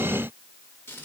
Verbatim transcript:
(no speech)